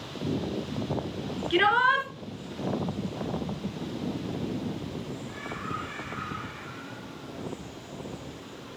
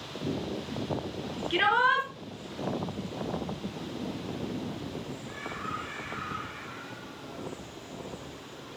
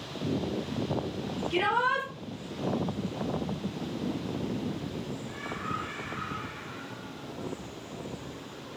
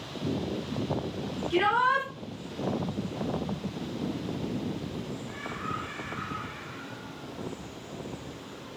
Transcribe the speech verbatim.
Get off!